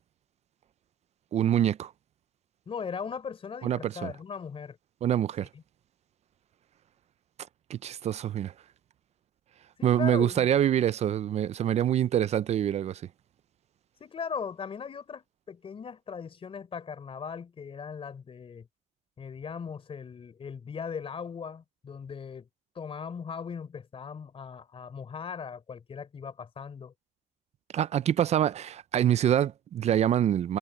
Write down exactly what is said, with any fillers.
Un muñeco. No, era una persona Una disfrazada, era persona. una mujer. Una mujer. Sí, Qué chistoso, mira. sí, Me, me claro, gustaría y vivir eso. me- se me haría muy interesante vivir algo así. sí, claro, también había otras pequeñas tradiciones para carnaval que eran las de, eh, digamos, el, el Día del Agua, donde tomábamos agua y nos empezábamos a, a mojar a cualquiera que iba pasando. Ah, aquí pasaba, en mi ciudad la llaman el